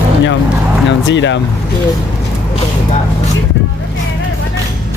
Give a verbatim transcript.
ยอมยอมสีดำ